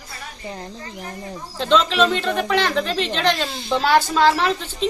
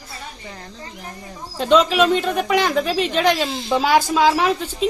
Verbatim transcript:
ਤੇ ਦੋ ਕਿਲੋਮੀਟਰ ਦੇ ਭਣਿਆਂਦ ਦੇ ਵੀ ਜਿਹੜੇ ਬਿਮਾਰ ਸਮਾਰ ਮਾਰ ਤੁਸੀਂ